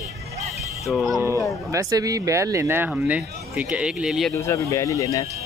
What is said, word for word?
तो वैसे भी बैल लेना है हमने, ठीक है, एक ले लिया, दूसरा भी बैल ही लेना है।